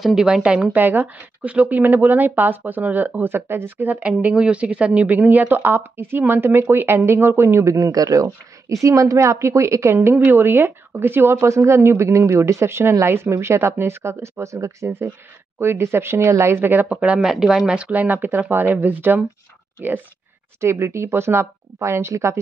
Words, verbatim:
Divine timing पे आएगा। कुछ लोग के लिए मैंने बोला ना ये पास्ट पर्सन हो, हो सकता है जिसके साथ एंडिंग हुई उसी के साथ न्यू बिगिनिंग, या तो आप इसी मंथ में कोई एंडिंग और कोई न्यू बिगिनिंग कर रहे हो। इसी मंथ में आपकी कोई एक एंडिंग भी हो रही है और किसी और पर्सन के साथ न्यू बिगिनिंग भी हो। डिसेप्शन एंड लाइज में भी शायद आपने इसका इस पर्सन का किसी से कोई डिसेप्शन या लाइज वगैरह पकड़ा। डिवाइन मैस्कुलाइन आपकी तरफ आ रहे हैं। विजडम, यस, स्टेबिलिटी, पर्सन आप फाइनेंशियली काफ़ी